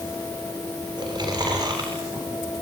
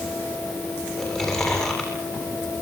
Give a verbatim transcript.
(no speech)